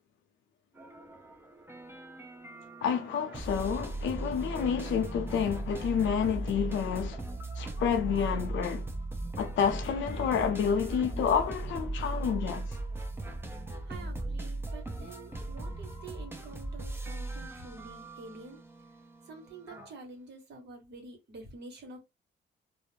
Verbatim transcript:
I hope so. It would be amazing to think that humanity has spread beyond Earth, a testament to our ability to overcome challenges. I agree, but then what if they encounter something truly alien? Something that challenges our very definition of